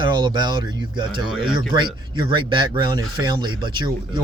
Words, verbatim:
all about, or you've got uh, oh, yeah, your great the... your great background in family, but you're you're